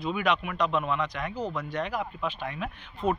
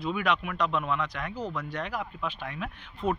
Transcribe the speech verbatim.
जो भी डॉक्यूमेंट आप बनवाना चाहेंगे वो बन जाएगा, आपके पास टाइम है।